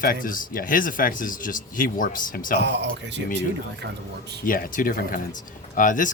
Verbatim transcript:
effect is yeah, his effect is just he warps himself. Oh, okay. So you have two different kinds of warps. Yeah, two different okay. kinds. Uh, this